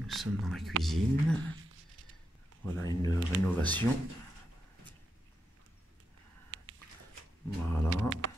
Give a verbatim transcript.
Nous sommes dans la cuisine. Voilà une rénovation. Voilà.